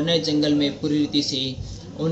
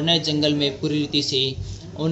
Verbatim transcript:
नए जंगल में पूरी रीति से